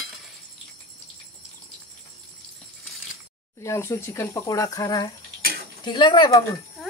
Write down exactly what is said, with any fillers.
Priyanshu chicken pakora खा रहा है। ठीक लग रहा है बाबू?